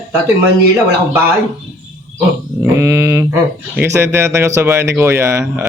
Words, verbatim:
Dati Manila, wala akong bahay. Oh. Mm, kasi tinatanggap sa bahay ni Kuya,